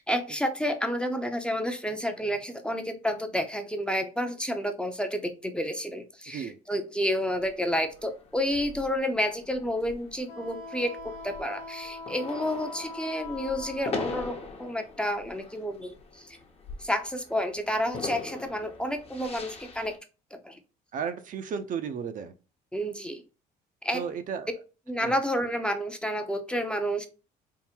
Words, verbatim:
একসাথে আমরা যখন দেখা যায় আমাদের ফ্রেন্ড সার্কেল এর একসাথে অনিকেত প্রান্ত দেখা কিংবা একবার হচ্ছে আমরা কনসার্টে দেখতে পেরেছিলাম। জি। তো গিয়ে ওনাদেরকে লাইভ। তো ওই ধরনের ম্যাজিক্যাল মোমেন্ট যেগুলো ক্রিয়েট করতে পারা, এগুলো হচ্ছে গিয়ে মিউজিকের অন্যরকম একটা মানে কি বলবো? সাকসেস পয়েন্ট যে তারা হচ্ছে একসাথে মানু অনেকগুলো মানুষকে কানেক্ট করতে পারে। আর একটা ফিউশন তৈরি করে দেয়। উম জি। তো এক এটা এ নানা হ্যাঁ। ধরনের মানুষ, নানা গোত্রের মানুষ